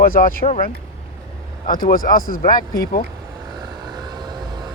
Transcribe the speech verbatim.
towards our children and towards us as black people.